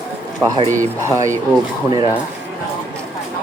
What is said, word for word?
পাহাড়ি ভাই ও বোনেরা